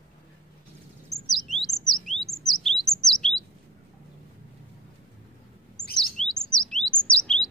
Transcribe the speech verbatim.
(no speech)